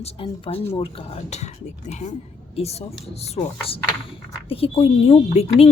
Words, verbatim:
And one more card देखते हैं, S of swords. देखिए कोई न्यू बिगनिंग